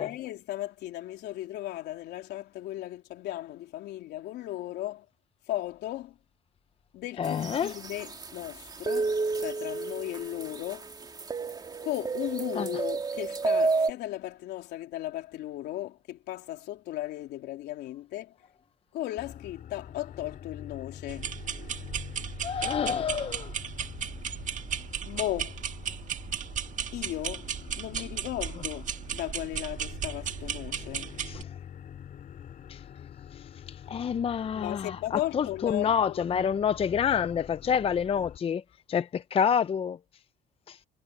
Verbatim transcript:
Ieri stamattina mi sono ritrovata nella chat, quella che ci abbiamo di famiglia con loro, foto del Eh? confine nostro, cioè tra noi e loro, con un Ah, buco che sta sia dalla parte nostra che dalla parte loro, che passa sotto la rete praticamente, con la scritta ho tolto il noce. Boh, io non mi ricordo da quale lato stava sto noce, Eh, ma se ma ha tolto tolto un no. noce, ma era un noce grande, faceva le noci? Cioè, peccato.